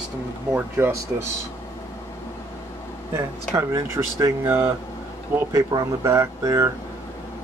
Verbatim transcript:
Some more justice. Yeah, it's kind of an interesting uh, wallpaper on the back there.